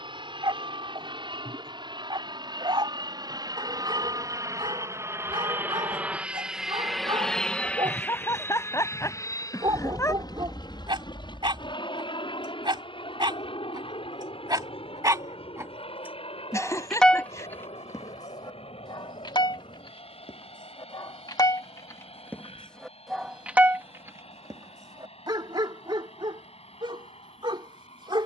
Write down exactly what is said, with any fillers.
(no speech)